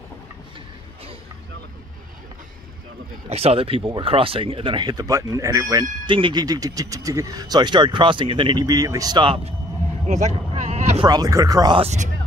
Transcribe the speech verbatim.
I saw that people were crossing, and then I hit the button and it went ding, ding, ding, ding, ding, ding, ding, ding. So I started crossing and then it immediately stopped. I was like, ah, I probably could have crossed.